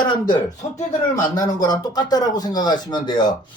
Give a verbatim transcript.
사람들, 소띠들을 만나는 거랑 똑같다라고 생각하시면 돼요.